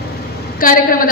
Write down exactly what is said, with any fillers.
ಕಾರ್ಯಕ್ರಮದ